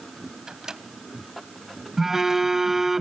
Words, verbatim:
(no speech)